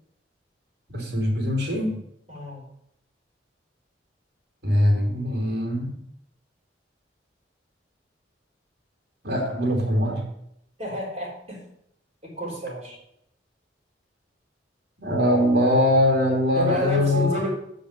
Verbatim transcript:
بس مش بتمشي. مم. لها رجلين. لا، غلب حمار. الكرسي يا باشا. يا الله يا الله تبقى نفس يا نظام